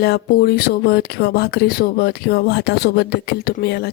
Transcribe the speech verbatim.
पोळीसोबत किंवा भाकरीसोबत किंवा भातासोबत देखील तुम्ही याला